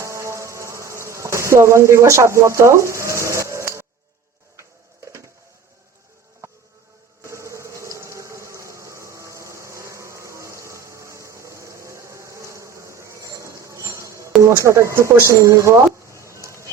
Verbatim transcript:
লবণ দিব স্বাদ মতো। মশলাটা একটু কষিয়ে নিব।